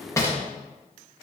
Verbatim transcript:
(no speech)